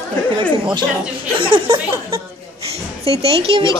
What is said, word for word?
He looks emotional. Say thank you, Mickey.